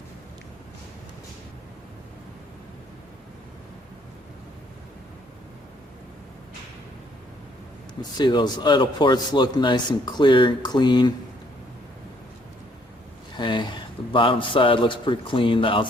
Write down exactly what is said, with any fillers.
You see those idle ports look nice and clear and clean. Okay, the bottom side looks pretty clean. The outside